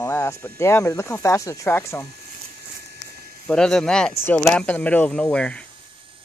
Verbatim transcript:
last, but damn it, look how fast it tracks them. But other than that, it's still a lamp in the middle of nowhere.